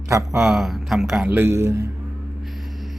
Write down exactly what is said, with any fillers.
ครับก็ทำการลื้อ